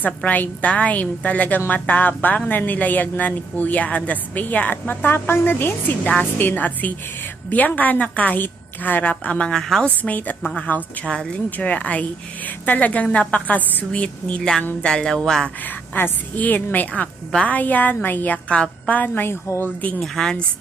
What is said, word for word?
Sa prime time, talagang matapang na nilayag na ni Kuya Andres Bea at matapang na din si Dustin at si Bianca na kahit harap ang mga housemate at mga house challenger ay talagang napaka-sweet nilang dalawa. As in, may akbayan, may yakapan, may holding hands